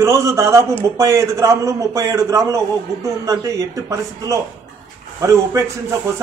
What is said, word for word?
ఈరోజు దాదాపు ముప్పై ఐదు గ్రాములు ముప్పై ఏడు గ్రాములు ఒక గుడ్డు ఉందంటే ఎట్టి పరిస్థితుల్లో మరి ఉపేక్షించ